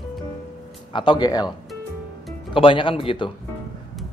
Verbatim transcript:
atau G L. Kebanyakan begitu.